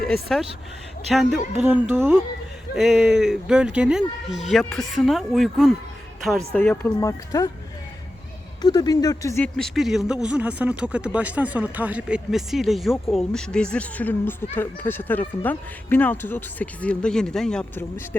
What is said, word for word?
Eser kendi bulunduğu e, bölgenin yapısına uygun tarzda yapılmakta. Bu da bin dört yüz yetmiş bir yılında Uzun Hasan'ın Tokat'ı baştan sona tahrip etmesiyle yok olmuş Vezir Sülün Muslu Paşa tarafından bin altı yüz otuz sekiz yılında yeniden yaptırılmış.